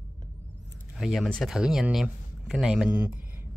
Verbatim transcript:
Bây giờ mình sẽ thử nha anh em. Cái này mình